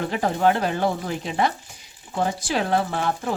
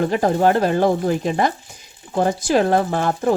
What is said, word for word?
കേട്ടോ. ഒരുപാട് വെള്ളം ഒന്നും ഒഴിക്കേണ്ട, കുറച്ച് വെള്ളം മാത്രം